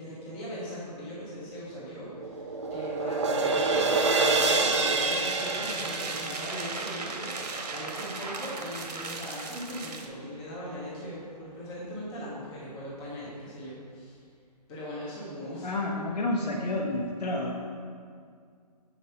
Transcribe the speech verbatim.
Quería pensar, porque yo presencié, o sea, quiero... Eh, le daba la leche preferentemente a las mujeres, con los pañales, qué sé yo. Pero bueno, eso es como... Ah, como que era un saqueo administrado.